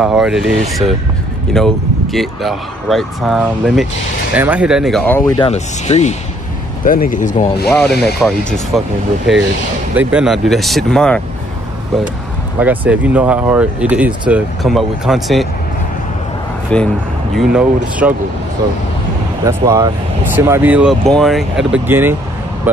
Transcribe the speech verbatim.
how hard it is to, you know, get the right time limit. Damn, I hear that nigga all the way down the street. That nigga is going wild in that car he just fucking repaired. They better not do that shit to mine. But like I said, if you know how hard it is to come up with content, then you know the struggle. So that's why it shit might be a little boring at the beginning.